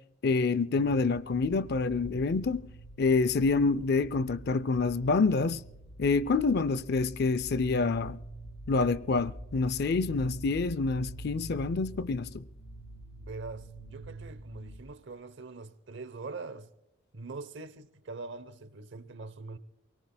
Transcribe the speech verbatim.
el tema de la comida para el evento, eh, sería de contactar con las bandas. Eh, ¿cuántas bandas crees que sería lo adecuado? ¿Unas seis, unas diez, unas quince bandas? ¿Qué opinas tú? Verás, yo cacho que como dijimos que van a ser unas tres horas, no sé si es que cada banda se presente más o menos.